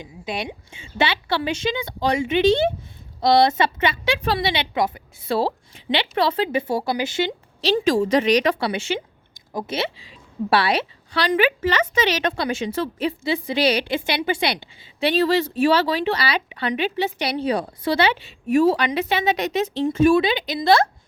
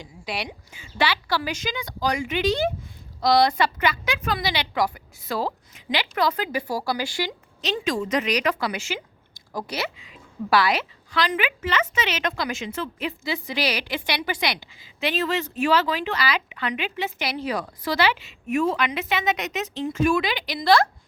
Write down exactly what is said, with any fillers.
then that commission is already uh, subtracted from the net profit. So net profit before commission into the rate of commission, okay, by one hundred plus the rate of commission. So if this rate is ten percent, then you will you are going to add one hundred plus ten here, so that you understand that it is included in the